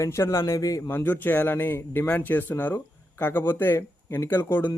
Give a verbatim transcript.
పెన్షన్లు అనేవి మంజూరు చేయాలని డిమాండ్ చేస్తున్నారు. కాకపోతే ఎన్నికల కోడ్